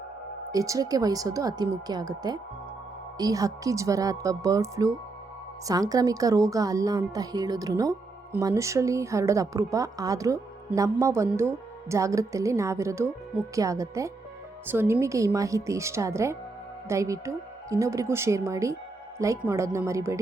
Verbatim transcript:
ಎಚ್ಚರಿಕೆ ವಹಿಸೋದು ಅತಿ ಮುಖ್ಯ ಆಗುತ್ತೆ. ಈ ಹಕ್ಕಿ ಜ್ವರ ಅಥವಾ ಬರ್ಡ್ ಫ್ಲೂ ಸಾಂಕ್ರಾಮಿಕ ರೋಗ ಅಲ್ಲ ಅಂತ ಹೇಳಿದ್ರೂ ಮನುಷ್ಯರಲ್ಲಿ ಹರಡೋದು ಅಪರೂಪ. ಆದರೂ ನಮ್ಮ ಒಂದು ಜಾಗೃತಿಯಲ್ಲಿ ನಾವಿರೋದು ಮುಖ್ಯ ಆಗುತ್ತೆ. ಸೊ ನಿಮಗೆ ಈ ಮಾಹಿತಿ ಇಷ್ಟ ಆದರೆ ದಯವಿಟ್ಟು ಇನ್ನೊಬ್ಬರಿಗೂ ಶೇರ್ ಮಾಡಿ, ಲೈಕ್ ಮಾಡೋದನ್ನ ಮರಿಬೇಡಿ.